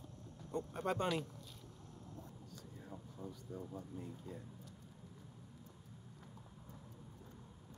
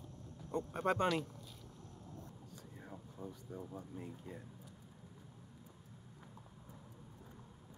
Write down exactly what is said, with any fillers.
Oh, bye-bye, bunny. See how close they'll let me get.